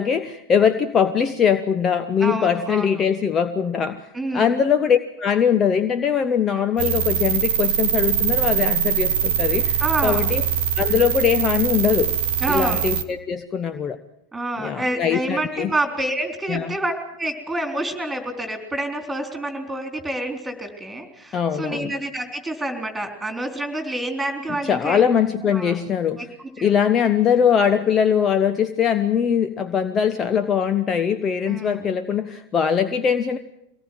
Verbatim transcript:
అలాగే ఎవరికీ పబ్లిష్ చేయకుండా, మీ అవును. పర్సనల్ అవును. డీటెయిల్స్ ఇవ్వకుండా, హ్మ్. అందులో గూడా ఏం హాని ఉండదు. ఏంటంటే మీరు నార్మల్‌గా ఒక జనరిక్ క్వెషన్స్ అడుగుతున్నారు. అది ఆన్సర్ చేసుకుంటది. ఆ! కాబట్టి అందులో కూడా ఏ హాని ఉండదు. ఆ! ఇలాంటివి షేర్ చేసుకున్నా గూడా. ఆ! యాహ్! ఏ నైస్ ఏమంటే అండి. మా పేరెంట్స్‌కి యాహ్! చెప్తే వాళ్ళు ఎక్కువ ఎమోషనల్ అయిపోతారు. ఎప్పుడైనా ఫస్ట్ మనం పోయేది పేరెంట్స్ దగ్గరికే. సో, అవునవును. నేనది తగ్గించేసానన్నమాట. అనవసరంగా లేని దానికి వాళ్ళు ఇంకా చాలా మంచి ఎక్కువ పని జేసినారు. ఎక్కువ చేయాలి. ఇలానే అందరూ ఆడపిల్లలు ఆలోచిస్తే అన్ని బంధాలు చాలా బావుంటాయి. పేరెంట్స్ హ్మ్. వరకెళ్ళకుండా వాళ్ళకి టెన్షనే